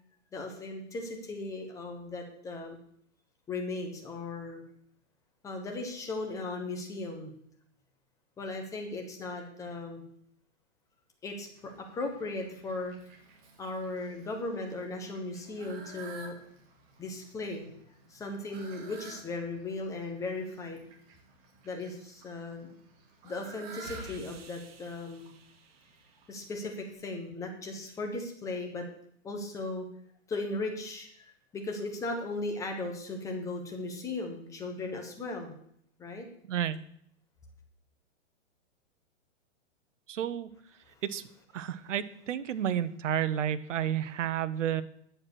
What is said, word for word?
The authenticity um, that uh, remains or uh, that is shown in a museum. Well, I think it's not. Um, it's pr- appropriate for our government or national museum to display something which is very real and verified. That is uh, the authenticity of that um, specific thing, not just for display, but also to enrich. Because it's not only adults who can go to museum, children as well, right? Right. So it's I think in my entire life I have uh,